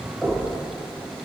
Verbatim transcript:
(no speech)